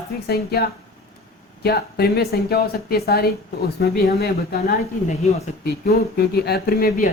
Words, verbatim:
वास्तविक संख्या क्या परिमेय संख्या हो सकती है सारी, तो उसमें भी हमें बताना है कि नहीं हो सकती। क्यों? क्योंकि अप्रिमेय भी